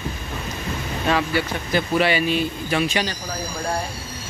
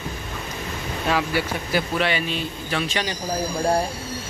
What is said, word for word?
आप देख सकते हैं पूरा, यानी जंक्शन है थोड़ा ये बड़ा है।